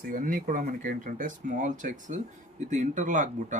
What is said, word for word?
ఇవన్నీ కూడా మనకి ఏంటంటే స్మాల్ చెక్స్ విత్ ఇంటర్లాక్ బుట్ట